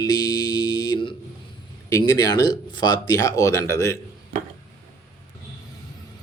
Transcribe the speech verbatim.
Lean. ഇങ്ങനെയാണ് ഫാത്തിഹ ഓതേണ്ടത്.